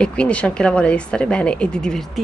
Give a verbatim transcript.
e quindi c'è anche la voglia di stare bene e di divertirsi.